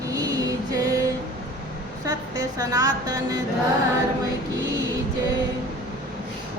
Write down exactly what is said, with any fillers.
की जय, सत्य सनातन धर्म की जय।